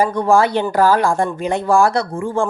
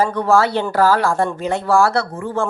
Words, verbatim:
வழங்குவாய் என்றால் அதன் விளைவாக குருவம்